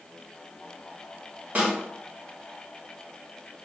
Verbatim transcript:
(no speech)